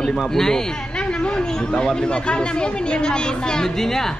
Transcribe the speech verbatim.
lima puluh. Naik. Nah, namun ini ditawar lima puluh. Medina.